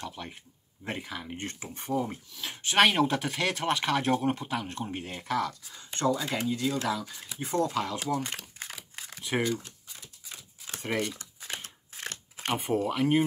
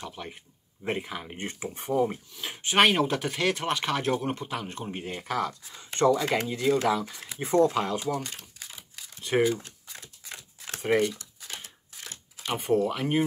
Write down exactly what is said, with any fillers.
top light very kindly just done for me. So now you know that the third to last card you're going to put down is going to be their card. So again, you deal down your four piles, one, two, three and four, and you